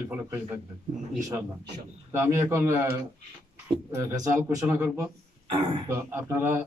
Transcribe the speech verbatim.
Follow করে থাকবেন ইনশাআল্লাহ। তো আমি এখন রেজাল্ট ঘোষণা করব। তো আপনারা